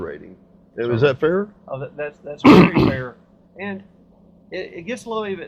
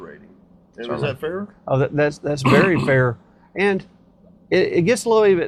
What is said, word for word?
rating. Is that fair? Oh, that, that's that's very fair, and it, it gets a little bit